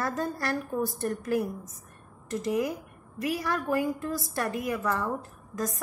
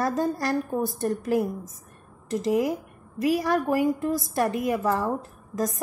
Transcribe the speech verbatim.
Southern and coastal plains. Today we are going to study about the